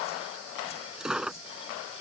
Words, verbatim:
(no speech)